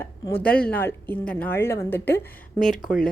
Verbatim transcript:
முதல் நாள் இந்த நாளில் வந்துட்டு மேற்கொள்ளு.